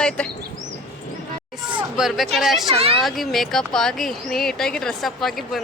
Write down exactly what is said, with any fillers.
ಐತೆ ಬರ್ಬೇಕಾದ್ರೆ ಅಷ್ಟು ಚೆನ್ನಾಗಿ ಮೇಕಪ್ ಆಗಿ ನೀಟಾಗಿ ಡ್ರೆಸ್ ಅಪ್ ಆಗಿ ಬಂದು